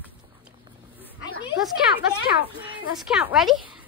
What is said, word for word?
Let's count, let's count. Let's count. Ready?